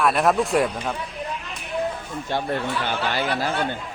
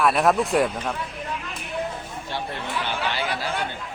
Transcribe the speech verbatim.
นะครับลูกเสิร์ฟนะครับจับเลยมันขาซ้ายกันนะคนนี้